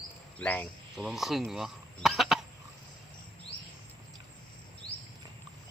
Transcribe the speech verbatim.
แรงตัวมันครึ่งเหรอ